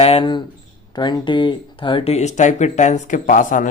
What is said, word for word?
ten, twenty, thirty इस type के tense के पास आने